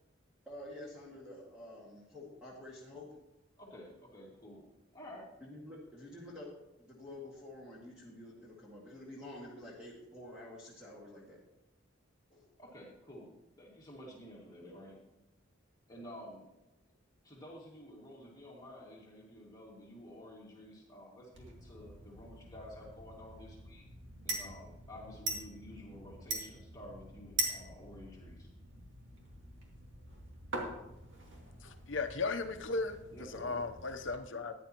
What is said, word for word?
Uh, yes, under the, um, Hope, Operation Hope. Okay, okay, cool. All right. If you look, if you just look up the Global Forum on YouTube, you'll, it'll come up. It'll be long. It'll be like eight, four hours, six hours, like that. Okay, cool. Thank you so much again for that, Grant. And um, to those of you with roles, if you don't mind, Adrian, if you're available, you or Idris, uh, let's get into the roles you guys have going on this week. And um, obviously, we'll do the usual rotation, starting with you uh, or Idris. Yeah, can y'all hear me clear? Because, um, like I said, I'm driving.